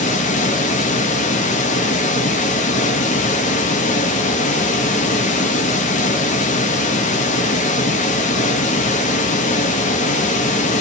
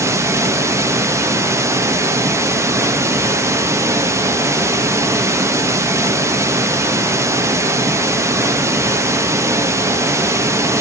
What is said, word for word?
(no speech)